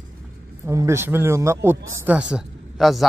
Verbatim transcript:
o'n besh milliondan o'ttiztasi.